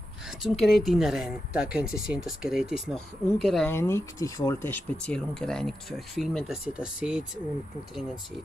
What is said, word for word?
Zum Gerät inneren, da können Sie sehen, das Gerät ist noch ungereinigt. Ich wollte es speziell ungereinigt für euch filmen, dass ihr das seht. Unten drinnen seht